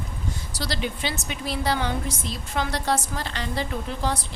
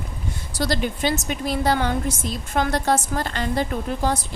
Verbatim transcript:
So the difference between the amount received from the customer and the total cost